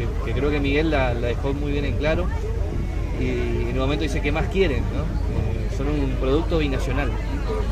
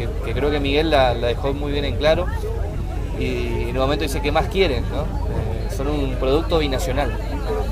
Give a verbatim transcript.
que creo que Miguel la, la dejó muy bien en claro, y, y en un momento dice, ¿qué más quieren, ¿no? Eh, son un producto binacional.